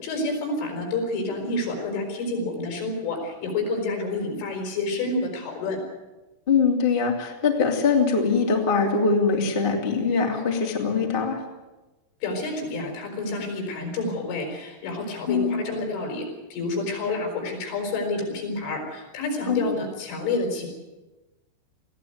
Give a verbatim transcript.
这些方法呢，都可以让艺术啊更加贴近我们的生活，也会更加容易引发一些深入的讨论。嗯，对呀。那表现主义的话，如果用美食来比喻啊，会是什么味道啊？表现主义啊，它更像是一盘重口味，然后调味嗯，夸张的料理，比如说超辣或者是超酸那种拼盘儿。它强调哦，呢强烈的情